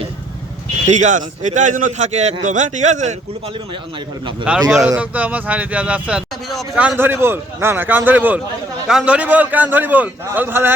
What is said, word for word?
ঠিক আছে, এটাই যেন থাকে একদম। হ্যাঁ ঠিক আছে, কান ধরি বল, না না কান ধরি বল, কান ধরি বল, কান ধরি বল, ভালো।